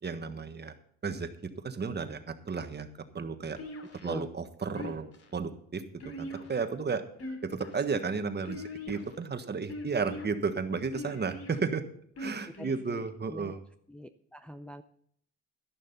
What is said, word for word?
Yang namanya rezeki itu kan sebenarnya udah ada yang ngatur lah ya, nggak perlu kayak terlalu over produktif gitu kan. Tapi kayak aku tuh kayak, ya tetep aja kan yang namanya rezeki itu kan harus ada ikhtiar gitu kan, balik ke sana. Iya Gitu, sih, bener heeh. sih, paham banget.